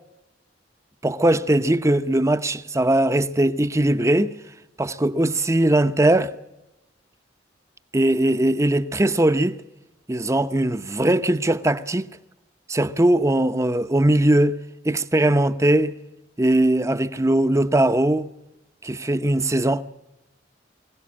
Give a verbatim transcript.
Pourquoi je t'ai dit que le match, ça va rester équilibré? Parce que aussi l'Inter, et, et- et- il est très solide. Ils ont une vraie culture tactique, surtout au, au- au milieu expérimenté et avec Lo- Lautaro qui fait une saison